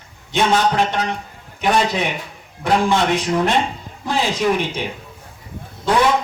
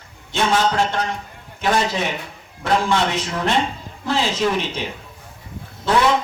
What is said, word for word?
જેમ આપણે ત્રણ કહેવાય છે બ્રહ્મા વિષ્ણુ ને મહેશ એવી રીતે તો